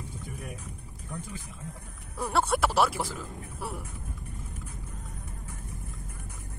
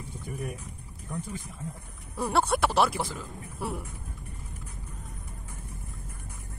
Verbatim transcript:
途中で時間潰しなかなかった。うん、なんか入ったことある気がする。うん。